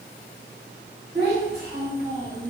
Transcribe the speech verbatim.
Good timing.